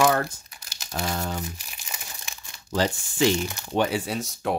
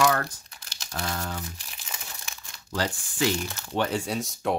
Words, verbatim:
cards. Um, let's see what is in store.